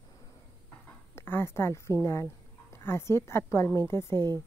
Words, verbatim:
hasta el final. Así actualmente se